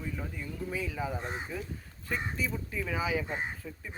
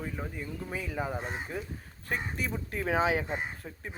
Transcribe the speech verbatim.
கோயிலில் வந்து எங்குமே இல்லாத அளவுக்கு சக்தி புட்டி விநாயகர் சக்தி